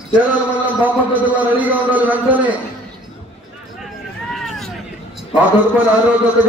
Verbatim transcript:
చేరాల మండలం బాపట్ల జిల్లా రెడీగా ఉండాలి వెంటనే ఆ తదుపరి ఆరో